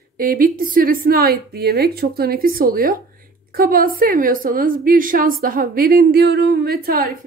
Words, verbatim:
E, Bitlis yöresine ait bir yemek. Çok da nefis oluyor. Kabağı sevmiyorsanız bir şans daha verin diyorum ve tarifi